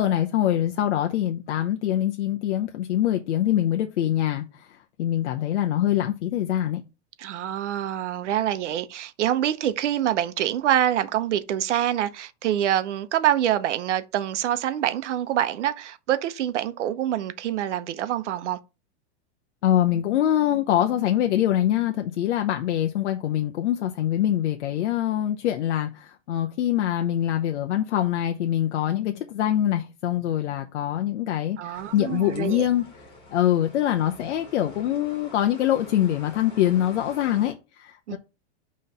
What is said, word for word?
giờ này, xong rồi sau đó thì tám tiếng đến chín tiếng, thậm chí mười tiếng thì mình mới được về nhà, thì mình cảm thấy là nó hơi lãng phí thời gian ấy. Ờ, ra là vậy. Vậy hông biết thì khi mà bạn chuyển qua làm công việc từ xa nè, thì, ờ, có bao giờ bạn, ờ, từng so sánh bản thân của bạn đó với cái phiên bản cũ của mình khi mà làm việc ở văn phòng hông? Ờ, mình cũng, ơ, có so sánh về cái điều này nha, thậm chí là bạn bè xung quanh của mình cũng so sánh với mình về cái, ơ, chuyện là, ờ, khi mà mình làm việc ở văn phòng này thì mình có những cái chức danh này, xong rồi là có những cái Ờ, nhiệm vụ ra vậy. riêng. Ừ, tức là nó sẽ, kiểu, cũng có những cái lộ trình để mà thăng tiến nó rõ ràng ấy. Ừm.